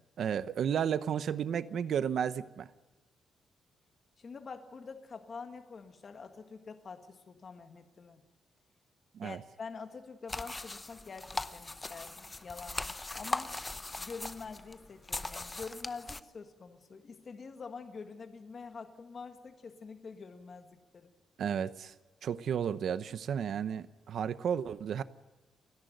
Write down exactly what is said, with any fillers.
Ee, ölülerle konuşabilmek mi, görünmezlik mi? Şimdi bak burada kapağa ne koymuşlar? Atatürk'le Fatih Sultan Mehmet değil mi? Evet, Evet. ben Atatürk'le falan konuşmak gerçekten isterdim. Yalan yok. Ama görünmezliği seçiyorum. Yani görünmezlik söz konusu. İstediğin zaman görünebilme hakkın varsa kesinlikle görünmezlik derim. Evet. Çok iyi olurdu ya. Düşünsene yani. Harika olurdu.